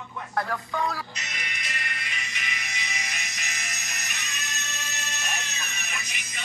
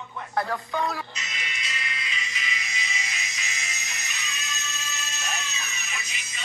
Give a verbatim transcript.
The phone.